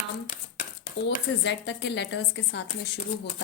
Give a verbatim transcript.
नाम ओ से जेड तक के लेटर्स के साथ में शुरू होता